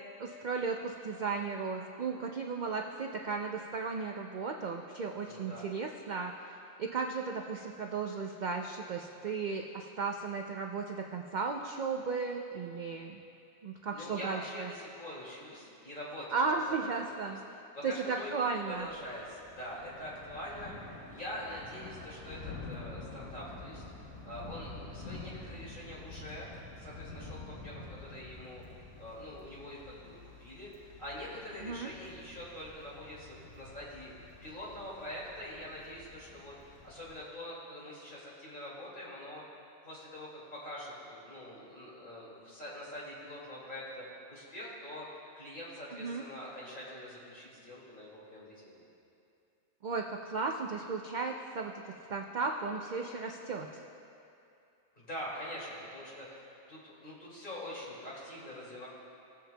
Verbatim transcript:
устроили отпуск дизайнеру. Ну, какие вы молодцы, такая многосторонняя работа, вообще Ну очень да. интересно. И как же это, допустим, продолжилось дальше? То есть ты остался на этой работе до конца учёбы или, м, как Ну, шло я вообще дальше? до сих пор учусь и работаю А, параллельно. То ясно. есть То есть пока это живой, век и актуально? продолжается. Да, это актуально. Я надеюсь, то что этот, э, стартап, то есть, э, он свои некоторые решения уже, соответственно, нашел партнеров, которые ему, э, ну, у него их как бы купили, а некоторые Мгм. решения еще только находятся вот на стадии пилотного проекта. И я надеюсь, то что вот особенно то, над которым мы сейчас активно работаем, оно после того, как покажет, ну, н э, в ста на стадии пилотного проекта успех, то клиент, Мгм. соответственно, окончательно заключит сделку на его приобретение. Ой, как классно! То есть, получается, вот этот стартап, он всё еще растет? Да, конечно, потому что тут, ну, тут всё очень активно развива